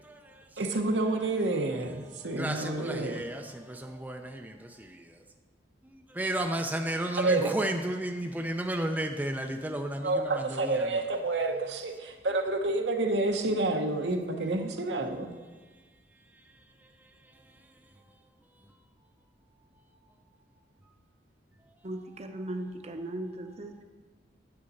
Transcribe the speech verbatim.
Esa es una buena idea. Sí, gracias por las ideas, siempre son buenas y bien recibidas. Pero a Manzanero no lo encuentro ni, ni poniéndome los lentes en la lista de los grandes no, que me mandó. Manzanero ya está muerto, sí. Pero creo que Irma quería decir algo. Irma, ¿querías decir algo? Música romántica, ¿no? Entonces,